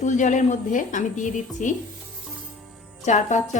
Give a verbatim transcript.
তুল জলের মধ্যে আমি দিয়ে দিচ্ছি চার পাঁচ